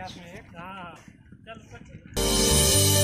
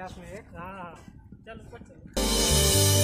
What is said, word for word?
हाँ चल